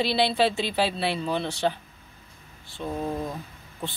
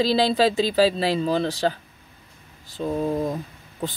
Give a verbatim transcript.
three nine five three five nine mo na siya. So